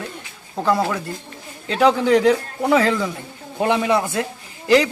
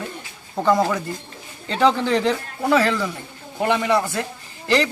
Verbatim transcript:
পোকামাকড়ের দিন, এটাও কিন্তু এদের কোনো হেলদোল নেই, খোলামেলা আছে। এই